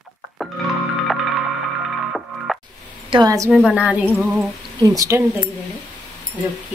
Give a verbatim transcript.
तो आज मैं बना रही हूँ इंस्टेंट दही बड़े, जो कि